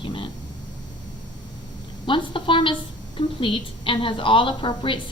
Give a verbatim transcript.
document. Once the form is complete and has all appropriate